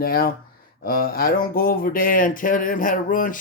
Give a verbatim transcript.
Now, uh, I don't go over there and tell them how to run